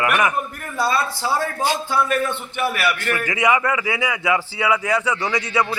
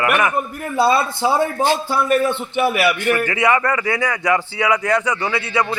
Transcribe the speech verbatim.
ਬਿਲਕੁਲ ਵੀਰੇ ਲਾਟ ਸਾਰੇ ਹੀ ਬਹੁਤ ਥਣ ਲੈਦਾ ਸੁੱਚਾ ਲਿਆ ਵੀਰੇ ਜਿਹੜੀ ਆ ਬੈਠਦੇ ਨੇ ਜਰਸੀ ਵਾਲਾ ਤਿਆਰ ਸੇ ਦੋਨੇ ਚੀਜ਼ਾਂ